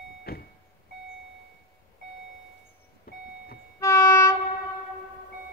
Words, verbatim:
(no speech)